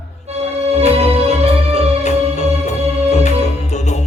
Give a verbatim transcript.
(no speech)